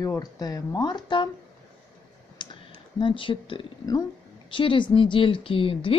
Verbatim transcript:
четвёртое марта. Значит, ну, через недельки две